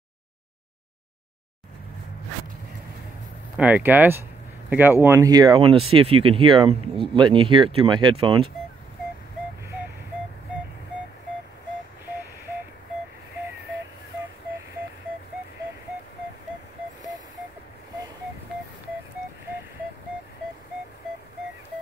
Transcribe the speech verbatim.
Alright guys, I got one here. I want to see if you can hear them. I'm letting you hear it through my headphones.